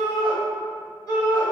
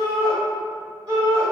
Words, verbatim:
(no speech)